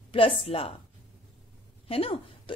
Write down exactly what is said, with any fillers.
Plus ला, है ना। तो